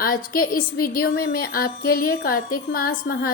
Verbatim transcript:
आज के इस वीडियो में मैं आपके लिए कार्तिक मास महा